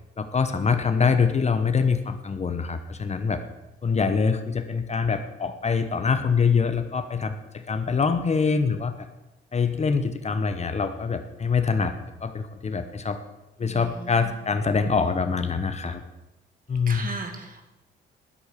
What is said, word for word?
แล้วก็สามารถทำได้โดยที่เราไม่ได้มีความกังวลน่ะครับ เพราะฉะนั้นแบบส่วนใหญ่เลยคือจะเป็นการแบบออกไปต่อหน้าคนเยอะ ๆ แล้วก็ไปทำกิจกรรม ไปร้องเพลง หรือว่าแบบไปเล่นกิจกรรม อะไรอย่างเงี้ย เราก็แบบไม่ ไม่ถนัด แล้วก็เป็นคนที่แบบไม่ชอบ ไม่ชอบกล้า การแสดงออก อะไรประมาณนั้นน่ะครับ อืม ค่ะ